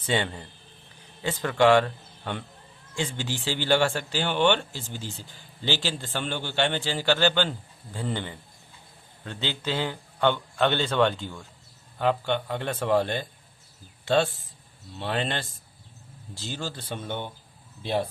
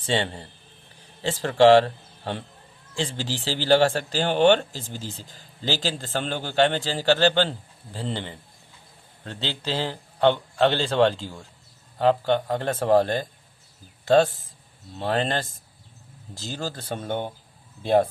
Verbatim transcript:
Same है। इस प्रकार हम इस विधि से भी लगा सकते हैं और इस विधि से, लेकिन दशमलव को इकाई में चेंज कर रहे हैं अपन भिन्न में। फिर देखते हैं अब अगले सवाल की ओर। आपका अगला सवाल है दस माइनस जीरो दशमलव बयासी